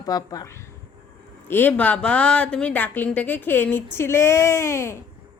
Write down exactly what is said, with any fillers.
পাপা। এ বাবা, তুমি ডাকলিংটাকে খেয়ে নিচ্ছিলে।